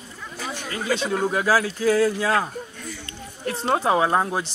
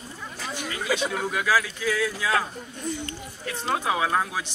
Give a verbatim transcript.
English ni lugha gani Kenya? It's not our language.